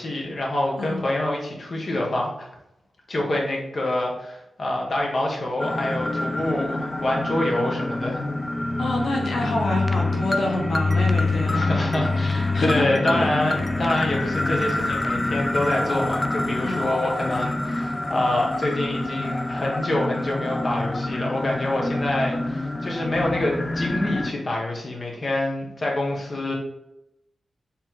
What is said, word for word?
然后跟朋友一起出去的话，就会那个呃打羽毛球，还有徒步、玩桌游什么的。哦，那太好，还蛮多的，很忙哎，每天。对，当然当然也不是这些事情每天都在做嘛，就比如说我可能呃最近已经很久很久没有打游戏了，我感觉我现在就是没有那个精力去打游戏，每天在公司